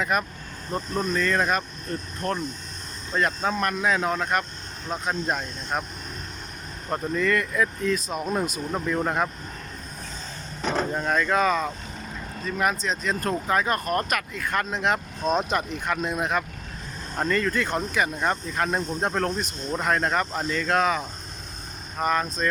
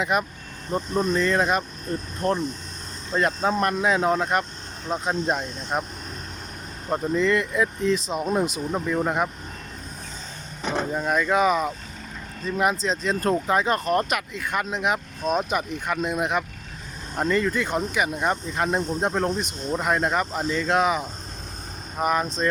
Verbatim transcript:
นะครับรถรุ่นนี้นะครับอึดทนประหยัดน้ำมันแน่นอนนะครับรถคันใหญ่นะครับก็ตัวนี้ เอส อี สองหนึ่งศูนย์ ดับเบิลยู นะครับยังไงก็ทีมงานเสียเทียนถูกใจก็ขอจัดอีกคันนึงครับขอจัดอีกคันนึงนะครับอันนี้อยู่ที่ขอนแก่นนะครับอีกคันนึงผมจะไปลงที่สุโขทัยนะครับอันนี้ก็ทางเซ